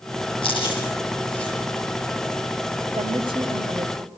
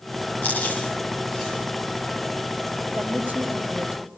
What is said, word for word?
Submission